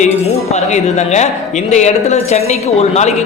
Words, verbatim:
move பாருங்க, இதுதாங்க இந்த இடத்துல சென்னைக்கு ஒரு நாளைக்கு